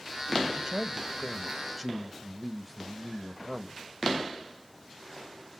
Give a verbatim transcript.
I tried to cram cheese and leaves and leave your comment.